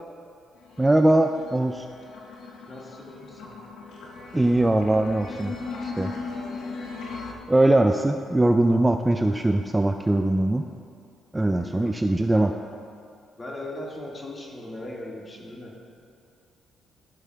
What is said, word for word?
Merhaba Oğuz. İyi vallahi ne olsun işte. Öğle arası yorgunluğumu atmaya çalışıyorum, sabahki yorgunluğumu. Öğleden sonra işe güce devam. Ben öğleden sonra çalışmıyorum, eve geldim şimdi de.